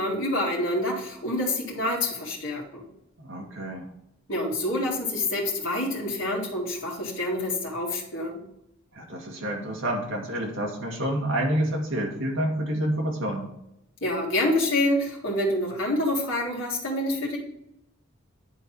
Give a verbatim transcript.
übereinander, um das Signal zu verstärken. Okay. Ja, und so lassen sich selbst weit entfernte und schwache Sternreste aufspüren. Ja, das ist ja interessant, ganz ehrlich, da hast du mir schon einiges erzählt. Vielen Dank für diese Informationen. Ja, gern geschehen. Und wenn du noch andere Fragen hast, dann bin ich für dich.